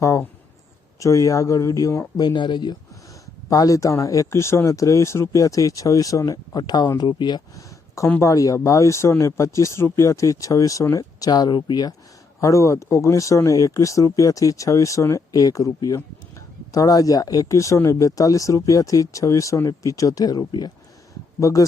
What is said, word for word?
ભાવ જોઈએ આગળ વિડીયોમાં બન્યા રહેજો। પાલીતાણા એકવીસો ને ત્રેવીસ રૂપિયાથી છવ્વીસો ને અઠાવન રૂપિયા, ખંભાળિયા બાવીસો ને પચીસ રૂપિયાથી છવ્વીસો ને ચાર રૂપિયા, હળવદ ઓગણીસો ને એકવીસ રૂપિયાથી છવ્વીસો ને એક રૂપિયો, તળાજા એકવીસો ને બેતાલીસ રૂપિયાથી છવ્વીસો ને પિચોતેર રૂપિયા, બગસ